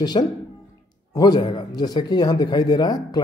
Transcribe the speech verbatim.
Station हो जाएगा, जैसे कि यहाँ दिखाई दे रहा है।